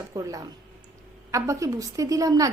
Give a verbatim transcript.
করলাম। আব্বাকে বুঝতে দিলাম না